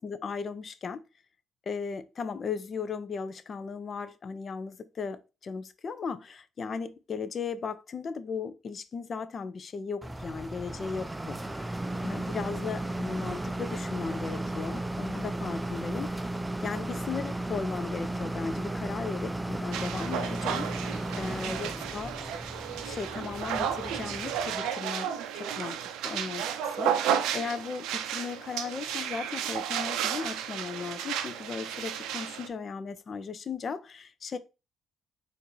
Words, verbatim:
ayrılmışken, eee, tamam özlüyorum, bir alışkanlığım var, hani, yalnızlık da canımı sıkıyor ama, yani, geleceğe baktığımda da bu ilişkinin zaten bir şeyi yoktu, yani, geleceği yoktu. Hani, biraz da mantıklı düşünmem gerekiyor. Onun da farkındayım. Yani, bir sınır koymam gerekiyor bence. Bir karar verip buna devam edeceğim. Eee, yoksa şey, tamamen bitireceğim deyip ki bitirmem çok mantıklı, en mantıklısı. Eğer bu bitirmeye karar verirsem zaten telefonumu falan açmamam lazım. Çünkü böyle sürekli konuşunca veya mesajlaşınca şey